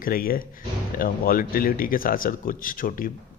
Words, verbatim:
रही है। वॉलेटिलिटी के साथ साथ कुछ छोटी